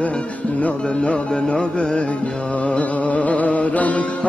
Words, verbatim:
Nabe nabe nabe yaram